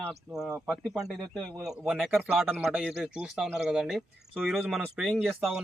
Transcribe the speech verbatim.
పత్తి పంట ఏదైతే వన్ ఎకర్ ఫ్లాట్ అనమాట, ఏదైతే చూస్తూ ఉన్నారు కదండి. సో ఈరోజు మనం స్ప్రేయింగ్ చేస్తూ